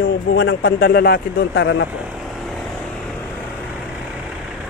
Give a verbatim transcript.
Yung bunga ng pandan lalaki doon, tara na po.